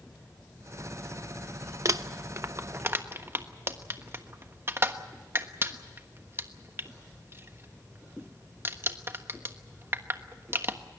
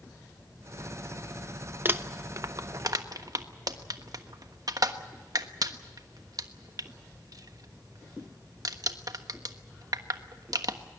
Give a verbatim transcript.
(no speech)